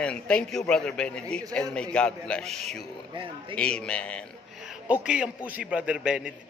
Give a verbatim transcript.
And thank you, Brother Benedict, and may God bless you. Amen. Okay, yan po si Brother Benedict.